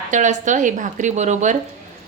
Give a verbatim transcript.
पातळ असतं हे भाकरी बरोबर